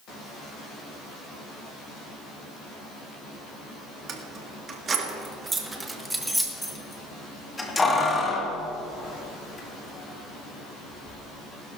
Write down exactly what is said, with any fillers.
(no speech)